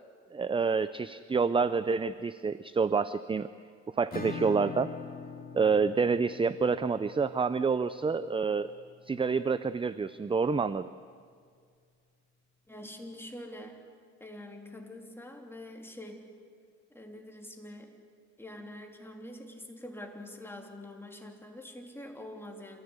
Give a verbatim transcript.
e, çeşitli yollar da denediyse, işte o bahsettiğim ufak tefek yollardan e, denediyse, bırakamadıysa, hamile olursa e, sigarayı bırakabilir diyorsun. Doğru mu anladım? Ya şimdi şöyle, eğer kadınsa ve şey e, nedir ismi, yani erkek hamileyse kesinlikle bırakması lazım normal şartlarda, çünkü olmaz yani.